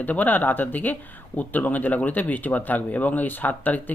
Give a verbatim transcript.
যেতে পারে আর রাতের দিকে উত্তরবঙ্গের জেলাগুলিতে বৃষ্টিপাত থাকবে এবং এই সাত তারিখ থেকে